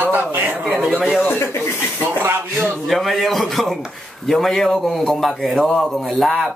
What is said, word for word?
Yo me llevo son rabiosos. Yo me llevo con yo me llevo con, con Vaqueró, con el lápiz.